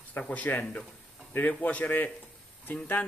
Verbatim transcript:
sta cuocendo, deve cuocere fin tanto